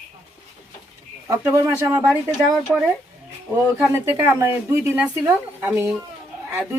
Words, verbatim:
October মাসে আমার বাড়িতে যাওয়ার পরে ওখানে থেকে আমি দুই দিন আসছিল আমি